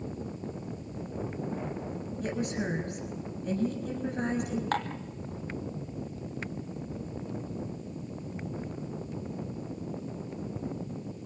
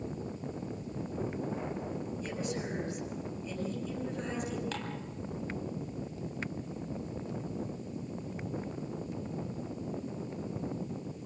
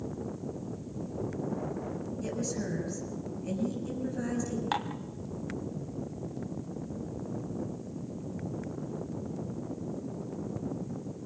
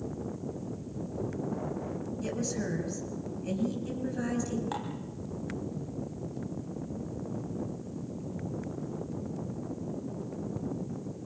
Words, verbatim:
It was hers, and he improvised a